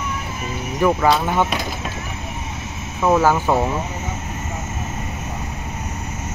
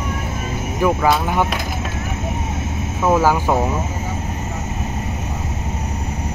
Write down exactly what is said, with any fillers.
โยกรางนะครับเข้ารางสอง